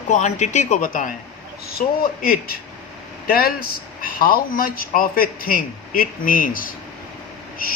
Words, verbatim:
Quantity को बताएं। So it tells how much of a thing it means.